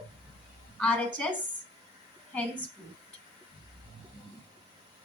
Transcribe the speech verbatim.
R H S henceforth.